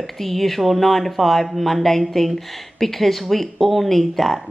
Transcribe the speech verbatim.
the usual nine to five mundane thing, because we all need that.